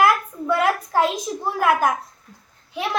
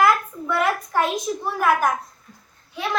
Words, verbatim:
त्याच बरंच काही शिकून जाता. हे